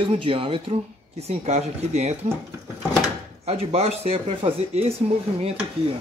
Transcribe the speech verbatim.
mesmo diâmetro, que se encaixa aqui dentro. A de baixo serve para fazer esse movimento aqui, ó.